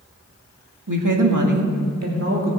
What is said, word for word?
We pay the money and it all goes